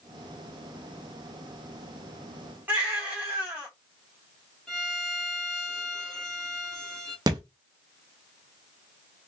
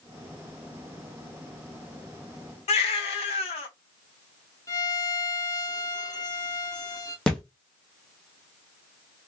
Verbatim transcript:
(no speech)